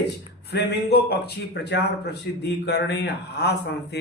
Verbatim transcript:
flamingo पक्षी प्रचार प्रसिद्धीकरणे हा संस्थे